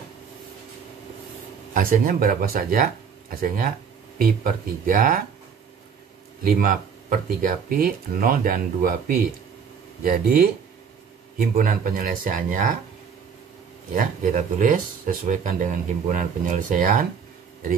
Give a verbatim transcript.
A C-nya berapa saja? A C-nya pi per tiga, lima per tiga pi, nol dan dua pi. Jadi himpunan penyelesaiannya, ya kita tulis sesuaikan dengan himpunan penyelesaian. Jadi